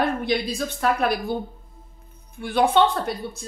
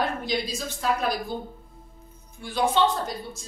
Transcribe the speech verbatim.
où il y a eu des obstacles avec vos, vos enfants, ça peut être vos petits